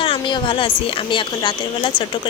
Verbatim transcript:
আমিও ভালো আছি। আমি এখন রাতের বেলা ছোট করে